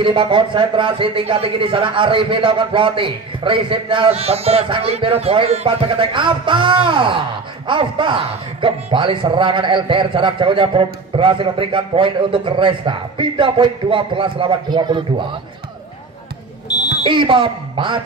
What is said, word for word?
lima konsentrasi tinggal tinggi di sana. Arifin lakukan floating, resipnya sempurna sang libero poin umpan seketek Afta Afta kembali serangan L D R jarak jauhnya berhasil memberikan poin untuk Resta. Pindah poin dua belas lawan dua puluh dua. Imam